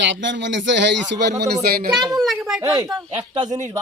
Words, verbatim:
আপনার মনে চাই হ্যাঁ ইসুবার মনে চাই না কেমন লাগে ভাই একটা জিনিস